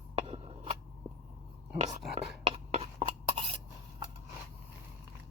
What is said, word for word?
Ось так.